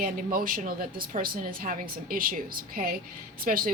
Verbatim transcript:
and emotional that this person is having some issues, okay? Especially